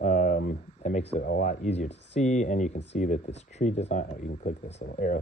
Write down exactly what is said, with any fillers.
Um, it makes it a lot easier to see, and you can see that this tree design, oh, you can click this little arrow